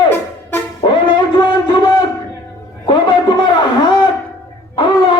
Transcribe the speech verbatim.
ও নওজোয়ান যুবক, কবে তোমার হাত আল্লাহ